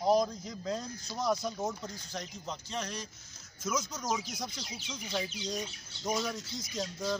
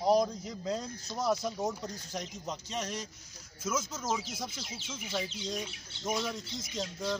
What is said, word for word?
और ये मेन सुबह असल रोड पर ही सोसाइटी वाक़या है। फिरोजपुर रोड की सबसे खूबसूरत सोसाइटी है। दो हज़ार इक्कीस के अंदर